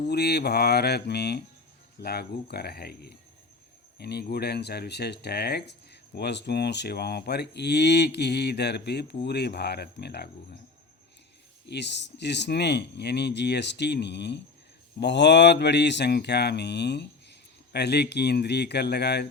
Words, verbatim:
पूरे भारत में लागू कराएगी। यानी गुड एंड सर्विसेज टैक्स वस्तुओं सेवाओं पर एक ही दर पे पूरे भारत में लागू है। इस इसने यानी जीएसटी ने बहुत बड़ी संख्या में पहले केंद्रीय कर लगाए